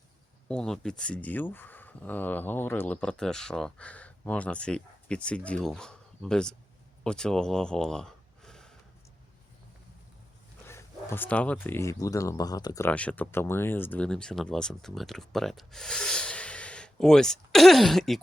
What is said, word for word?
Уно підсиділ. Говорили про те, що можна цей підсиділ без оцього глагола поставити і буде набагато краще. Тобто ми здвинемося на два сантиметри вперед. Ось. І